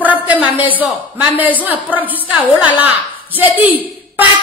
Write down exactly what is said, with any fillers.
propre que ma maison. Ma maison est propre jusqu'à oh là là. J'ai dit, pas